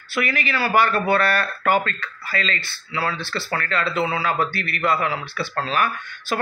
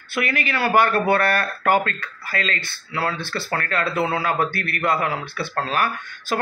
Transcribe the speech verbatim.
So இன்றைக்கி நம்ம பார்க்க போகிற டாபிக் ஹைலைட்ஸ் நம்ம டிஸ்கஸ் பண்ணிவிட்டு அடுத்து ஒன்று ஒன்றா பற்றி விரிவாக நம்ம டிஸ்கஸ் பண்ணலாம். ஸோ